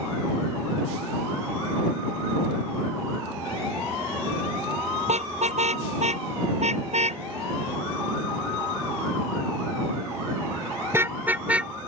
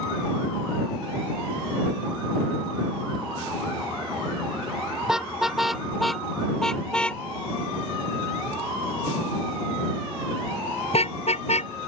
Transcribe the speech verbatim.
(no speech)